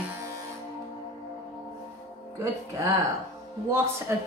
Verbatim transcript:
Good girl. What a